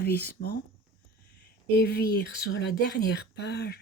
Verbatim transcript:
ravissement et virent sur la dernière page